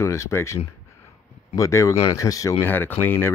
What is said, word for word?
inspection, but they were going to show me how to clean everything.